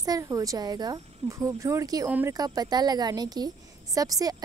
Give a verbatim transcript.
हो जाएगा। भ्रूण की उम्र का पता लगाने की सबसे